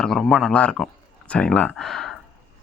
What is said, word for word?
எனக்கு ரொம்ப நல்லாயிருக்கும். சரிங்களா?